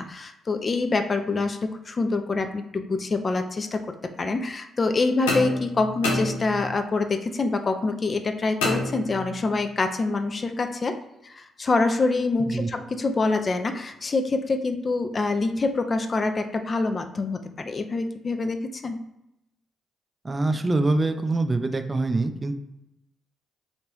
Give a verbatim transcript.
তো এই ব্যাপারগুলো আসলে খুব সুন্দর করে আপনি একটু বুঝিয়ে বলার চেষ্টা করতে পারেন। তো এইভাবে কি কখনো চেষ্টা আ করে দেখেছেন বা কখনো কি এটা ট্রাই করেছেন যে অনেক সময় কাছের মানুষের কাছে সরাসরি মুখে জি। সবকিছু বলা যায় না। সেক্ষেত্রে কিন্তু আ লিখে প্রকাশ করাটা একটা ভালো মাধ্যম হতে পারে। এভাবে কি ভেবে দেখেছেন? আ আসলে ওইভাবে কখনো ভেবে দেখা হয়নি। কিন